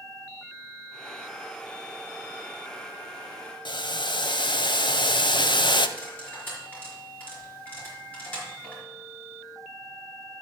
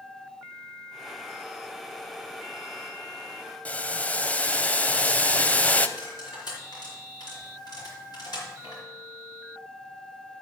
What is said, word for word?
(no speech)